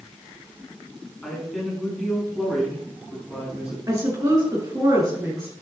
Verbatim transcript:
"I have been a good deal flurried," replied Miss. "I suppose the florist makes